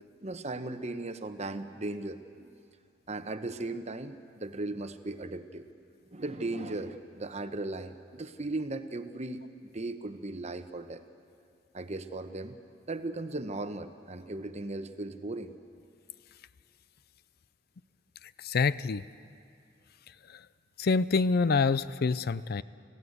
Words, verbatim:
you know, simultaneous of dan- danger. And at the same time, the drill must be addictive. The danger, the adrenaline, the feeling that every day could be life or death. I guess for them, that becomes the normal and everything else feels boring. Exactly. Same thing when I also feel sometimes.